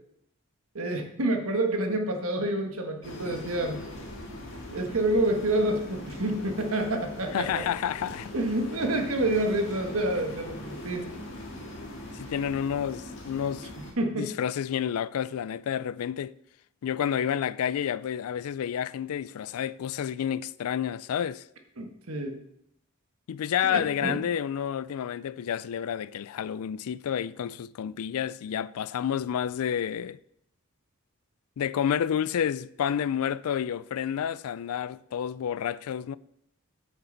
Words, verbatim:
Eh, me acuerdo que el año pasado yo un chamaquito decía, es que vengo vestido a Rasputín. Es que me dio risa, o sea, sí. Sí tienen unos, unos disfraces bien locos, la neta, de repente. Yo cuando iba en la calle ya pues, a veces veía gente disfrazada de cosas bien extrañas, ¿sabes? Sí. Y pues ya de grande uno últimamente pues ya celebra de que el Halloweencito ahí con sus compillas y ya pasamos más de de comer dulces, pan de muerto y ofrendas a andar todos borrachos, ¿no?